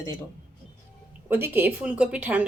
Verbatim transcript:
দেব। ওদিকে ফুলকপি ঠান্ডা